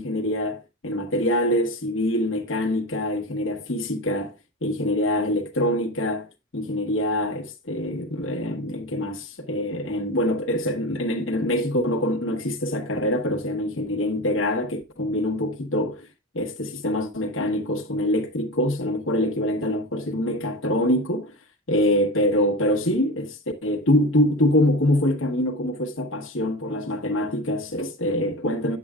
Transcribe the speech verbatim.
ingeniería en materiales, civil, mecánica, ingeniería física, ingeniería electrónica, ingeniería, este, eh, ¿qué más? Eh, en, bueno, es, en, en, en México no, no existe esa carrera, pero se llama ingeniería integrada, que combina un poquito este, sistemas mecánicos con eléctricos, a lo mejor el equivalente a lo mejor sería un mecatrónico, eh, pero, pero sí, este, tú, tú, tú cómo, ¿cómo fue el camino? ¿Cómo fue esta pasión por las matemáticas? Este, cuéntame.